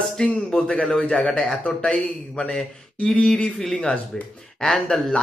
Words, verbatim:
বলতে গেলে ওই জায়গাটা এতটাই মানে ইরি ইরি ফিলিং আসবে। And the